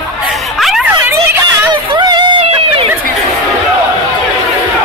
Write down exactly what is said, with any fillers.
I don't know anything about free!